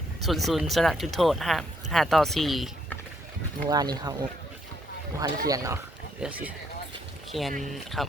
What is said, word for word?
ศูนย์ศูนย์ชนะจุดโทษห้าห้าต่อสี่เมื่อวานนี้เขาวันเขียนเนาะเดี๋ยวสิเขียนครับ